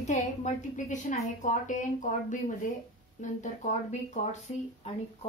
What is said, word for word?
इथे मल्टिप्लिकेशन आहे cot A आणि कॉट बी मध्ये, नंतर कॉट बी, कॉट सी आणि